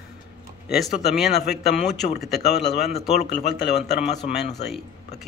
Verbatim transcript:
Esto también afecta mucho porque te acabas las bandas, todo lo que le falta levantar más o menos ahí.